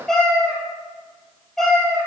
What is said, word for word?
(no speech)